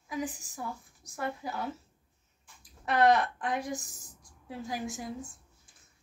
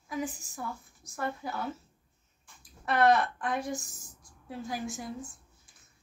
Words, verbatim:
and this is soft, so I put it on. Uh, I've just been playing The Sims,